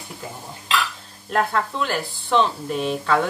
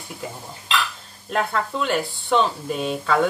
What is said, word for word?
Sí tengo. Las azules son de caldo